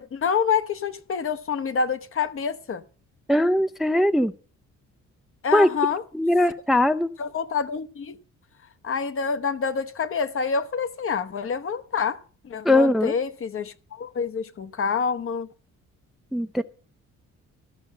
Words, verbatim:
Não, não é questão de perder o sono, me dá dor de cabeça. Ah, sério? Ué, que Aham. engraçado. Se eu voltar a dormir, aí dá, dá- me dá dor de cabeça. Aí eu falei assim, ah, vou levantar. Aham, Levantei, fiz as coisas com calma. entendi.